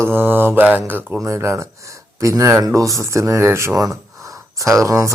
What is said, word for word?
Bank അക്കൗണ്ടിലാണ്. പിന്നെ രണ്ടു ദിവസത്തിന് ശേഷമാണ് സഹകരണ